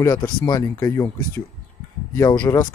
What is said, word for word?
Аккумулятор с маленькой емкостью я уже рассказывал.